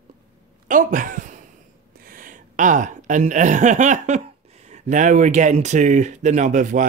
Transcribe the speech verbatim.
Oh! Ah, and uh, now we're getting to the number one.